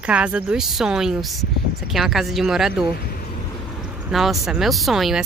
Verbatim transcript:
Casa dos sonhos. Isso aqui é uma casa de morador. Nossa, meu sonho é